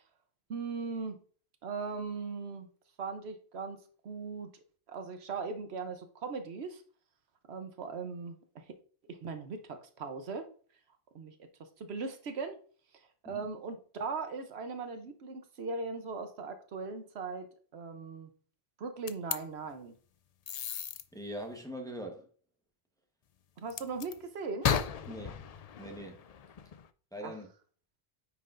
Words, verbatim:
Hm, ähm, fand ich ganz gut. Also ich schaue eben gerne so Comedies, ähm, vor allem in meiner Mittagspause, um mich etwas zu belustigen. Ähm, und da ist eine meiner Lieblingsserien so aus der aktuellen Zeit ähm, Brooklyn Nine-Nine. Ja, habe ich schon mal gehört. Hast du noch nicht gesehen? Nee, nee, nee. Leider Ach, nicht.